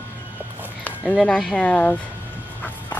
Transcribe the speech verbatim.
And then I have